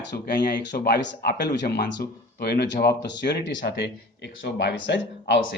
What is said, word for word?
નાખશું કે અહીંયા એકસો બાવીસ આપેલું છે માનશું, તો એનો જવાબ તો શ્યોરિટી સાથે એકસો બાવીસ જ આવશે।